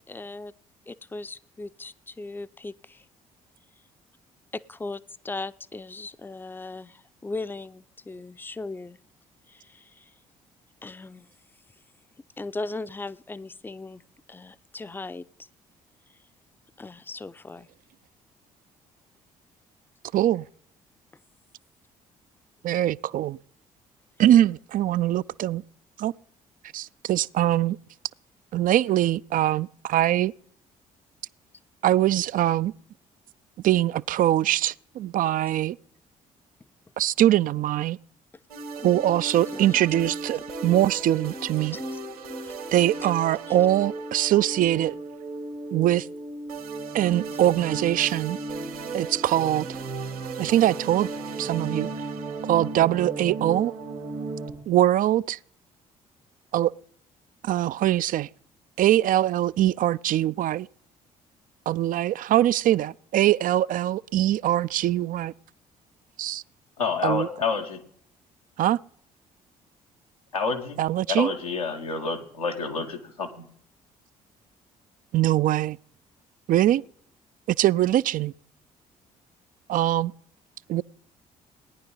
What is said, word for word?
uh, it was good to pick a quote that is uh, willing to show you um, and doesn't have anything uh, to hide uh, so far. Cool. Very cool. I want to look them up because um, lately um, I I was um, being approached by a student of mine who also introduced more students to me. They are all associated with an organization. It's called, I think I told some of you, called W A O, World, uh, uh, how do you say? A L L E R G Y. How do you say that? A L L E R G Y. Oh, al allergy. Huh? Allergy? Allergy? Allergy, yeah. You're like you're allergic to something. No way. Really? It's a religion. Um,